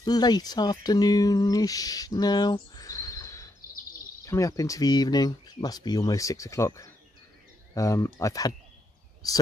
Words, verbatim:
late afternoon-ish now. Coming up into the evening, must be almost six o'clock. Um, I've had